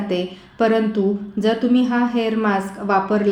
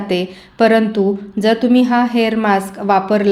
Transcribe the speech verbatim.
परंतु जर तुम्ही हा हेअर मास्क वापरला